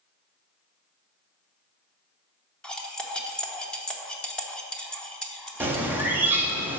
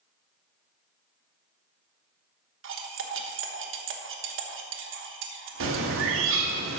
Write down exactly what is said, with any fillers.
(no speech)